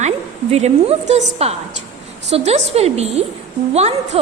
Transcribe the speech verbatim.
and we remove this part. So this will be one third.